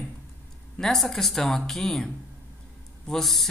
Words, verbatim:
nessa questão aqui, você